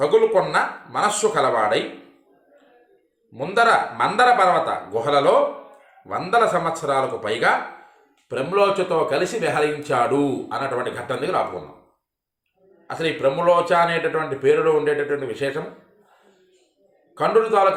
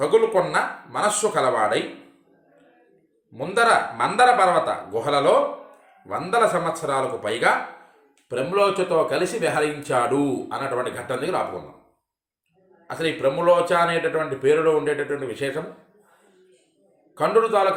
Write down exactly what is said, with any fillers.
పగులుకొన్న మనస్సు కలవాడై ముందర మందర పర్వత గుహలలో వందల సంవత్సరాలకు పైగా ప్రమ్లోచతో కలిసి విహరించాడు అన్నటువంటి ఘట్టం దగ్గర ఆపుకున్నాం. అసలు ఈ ప్రమ్లోచ అనేటటువంటి పేరులో ఉండేటటువంటి విశేషం కండుడు తాలూకా